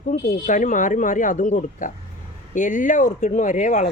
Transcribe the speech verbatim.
ഉപ്പും പൂക്കാനും മാറി മാറി അതും കൊടുക്കുക. എല്ലാ ഓർക്കിഡിനും ഒരേ വളം